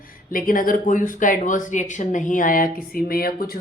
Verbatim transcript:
लेकिन अगर कोई उसका एडवर्स रिएक्शन नहीं आया किसी में या कुछ